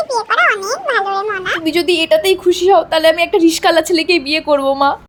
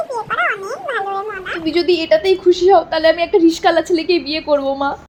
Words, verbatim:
তুমি যদি এটাতেই খুশি হও তাহলে আমি একটা রিশকালা ছেলেকেই বিয়ে করবো মা।